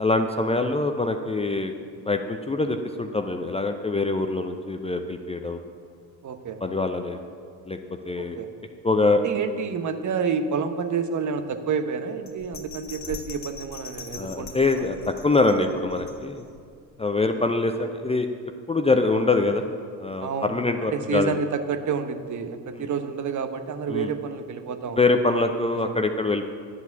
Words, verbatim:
అలాంటి సమయాల్లో మనకి బయట నుంచి గూడా తెప్పిస్తుంటాం మేము. ఎలాగంటే వేరే ఊర్లో నుంచి వె పిలిపియడం ఓకే. పని వాళ్ళని. లేకపోతే ఓకే. ఎక్కువగా అంటే ఏంటి ఈ మధ్య ఈ పొలం పని చేసేవాళ్ళేమైనా తక్కువైపోయారా ఏంటి? అందుకని చెప్పేసి ఇబ్బంది మనం ఆ! అంటే ఎదుర్కొంటున్నారా? తక్కువున్నారండి ఇప్పుడు మనకి. ఆహ్, వేరే పనులు చేస్తే ఇది ఎప్పుడు జరగ ఉండదు గదా! ఆహ్, అవును. పర్మనెంట్ అంటే వర్క్ గాదు. సీజన్‌కి తగ్గట్టే ఉండిద్ది. హ్మ్. ప్రతిరోజు ఉండదు కాబట్టి అందరూ హ్మ్. వేరే పనులకెళ్ళిపోతా వేరే ఉంటారు. పనులకు అక్కడ ఇక్కడ వెళ్ళి